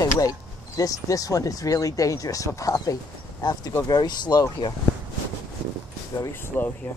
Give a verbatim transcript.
Hey, wait. This, this one is really dangerous for Poppy. I have to go very slow here. Very slow here.